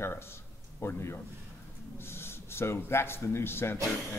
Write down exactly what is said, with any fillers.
Paris or New York. So that's the new center.